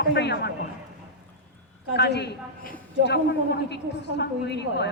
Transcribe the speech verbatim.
আমার কাজে যখন কোনো তীর্থস্থান তৈরি হয়